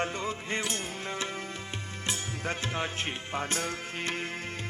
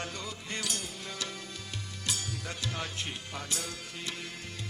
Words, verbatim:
घेऊन दत्ताची पालखी